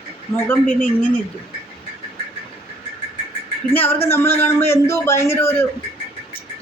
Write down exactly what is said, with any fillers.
മുഖം പിന്നെ ഇങ്ങനെ ഇരിക്കും. പിന്നെ അവർക്ക് നമ്മളെ കാണുമ്പോൾ എന്തോ ഭയങ്കര ഒരു